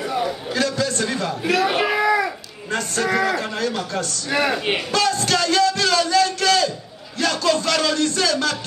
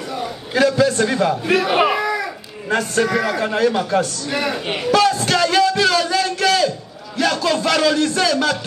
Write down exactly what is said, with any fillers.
Il est père, c'est vivant. Parce que il y a valoriser ma